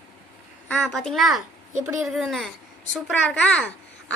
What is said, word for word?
ஆ பாத்தீங்களா எப்படி இருக்குதுன்னு? சூப்பரா இருக்கா?